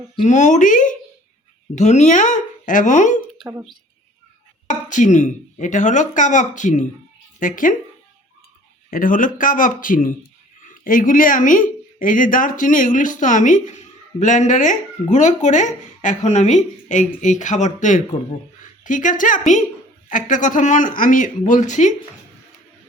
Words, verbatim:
মৌরি, ধনিয়া এবং কাবাব চিনি। এটা হলো কাবাব চিনি, দেখেন এটা হলো কাবাব চিনি। এইগুলি আমি এই যে দারচিনি এগুলি তো আমি ব্লেন্ডারে গুঁড়ো করে এখন আমি এই এই খাবার তৈরি করব। ঠিক আছে, আমি একটা কথা মন আমি বলছি,